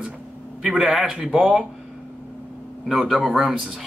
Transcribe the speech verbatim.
People that actually ball know double rims is